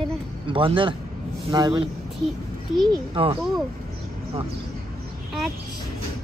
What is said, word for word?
भन्दैन नआए पनि T T O H